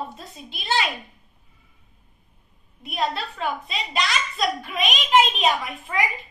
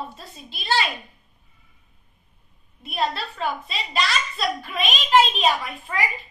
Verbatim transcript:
of the city line. The other frog said, "That's a great idea, my friend.